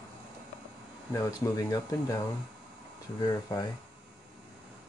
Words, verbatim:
Now it's moving up and down to verify.